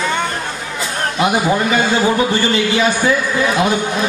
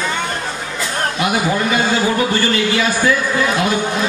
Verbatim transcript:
আমাদের ভলেন্টিয়ারদের বলবো দুজন এগিয়ে আসতে। আমাদের